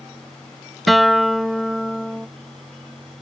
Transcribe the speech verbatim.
(no speech)